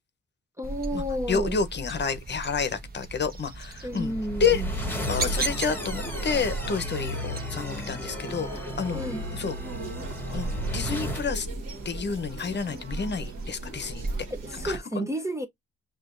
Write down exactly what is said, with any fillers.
おま、りょお。料金払い払えだったけど、ま、ううん。で、ん。ああ、それじゃあと思って、トイ・ストーリーをさんを見たんですけど、あの、うん。そう、あの、ディズニープラスっていうのに入らないと見れないですか？ディズニーって。え、なんかそうですね、ディズニー